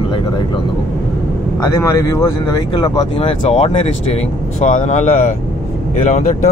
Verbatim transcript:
லைட்டாக ரைட்டில் வந்துடும். அதே மாதிரி வியூவர்ஸ் இந்த வெஹிக்கிளில் பார்த்தீங்கன்னா இட்ஸ் ஆர்டினரி ஸ்டீரிங். ஸோ அதனால் இதில் வந்து